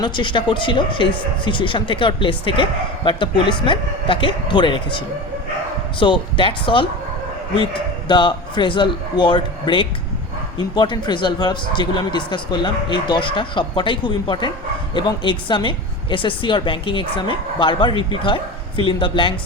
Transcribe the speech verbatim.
চেষ্টা করছিল সেই সিচুয়েশান থেকে আর প্লেস থেকে, বাট দ্য পুলিশম্যান তাকে ধরে রেখেছিল। So that's all with the phrasal word break. Important phrasal verbs যেগুলো আমি ডিসকাস করলাম এই দশটা সবকটাই খুব ইম্পর্টেন্ট এবং এক্সামে এসএসসি আর ব্যাঙ্কিং এক্সামে বারবার রিপিট হয়। Fill in the blanks,